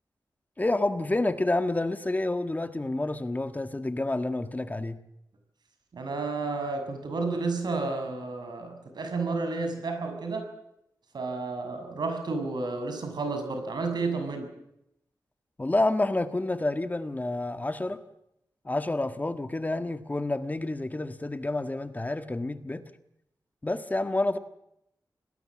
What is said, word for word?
ايه يا حب، فينك كده يا عم؟ ده انا لسه جاي اهو دلوقتي من الماراثون اللي هو بتاع استاد الجامعه اللي انا قلت لك عليه. انا كنت برضو لسه كانت اخر مره ليا سباحه وكده. فرحت و- ولسه مخلص برضو. عملت ايه؟ طمني. والله يا عم احنا كنا تقريبا آه، عشرة عشرة افراد وكده، يعني كنا بنجري زي كده في استاد الجامعه زي ما انت عارف، كان مية متر بس يا عم. وانا طبعا